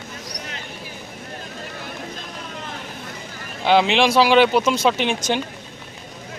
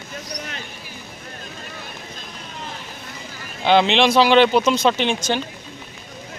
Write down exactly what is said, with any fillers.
মিলন সংগ্রহে প্রথম শটটি নিচ্ছেন।